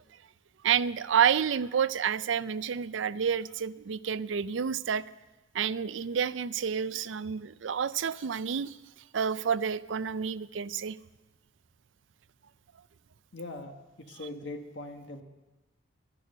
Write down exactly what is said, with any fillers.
And oil imports, as I mentioned in the earlier, it's if we can reduce that, and India can save some lots of money uh, for the economy, we can say. Yeah, it's a great point.